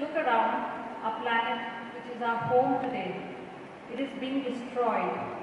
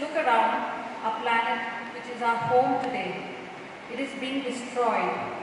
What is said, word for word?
Look around our planet, which is our home today. It is being destroyed.